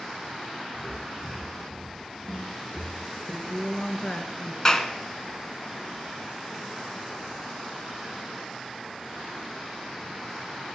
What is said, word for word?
Pergunta.